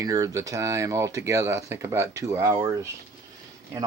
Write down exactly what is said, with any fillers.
The time altogether, I think about two hours.